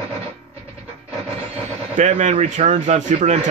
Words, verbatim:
Batman Returns on Super Nintendo.